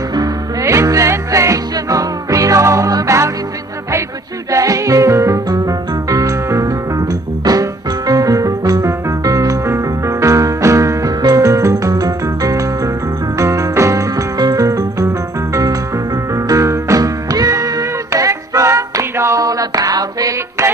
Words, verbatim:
It's sensational. Read all about it in the paper today. News Extra. Read all about it.